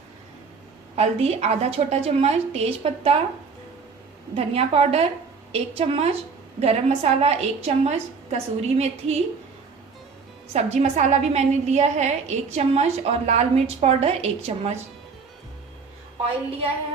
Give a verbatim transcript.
हल्दी आधा छोटा चम्मच, तेज पत्ता, धनिया पाउडर एक चम्मच, गरम मसाला एक चम्मच, कसूरी मेथी, सब्जी मसाला भी मैंने लिया है एक चम्मच और लाल मिर्च पाउडर एक चम्मच। ऑयल लिया है